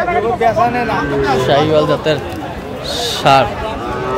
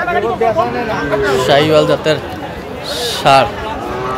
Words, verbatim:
শাহিওয়াল জাতের ষাঁড়।